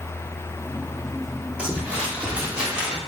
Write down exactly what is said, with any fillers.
(no speech)